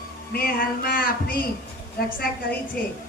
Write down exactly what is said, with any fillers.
મેં હાલમાં આપની રક્ષા કરી છે.